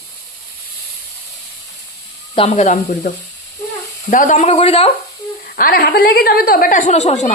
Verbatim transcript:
দাও আমাকে দাম করে দাও দাও দাও আমাকে করে দাও আরে হাতে লেগে যাবে তো বেটা শোনো শোনো শোনো